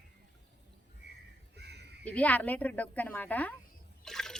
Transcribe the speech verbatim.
ఇది అర లీటర్ డొక్కు అనమాట.